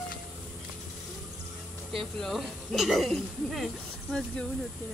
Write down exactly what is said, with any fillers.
Kevlog. Mas gawin natin.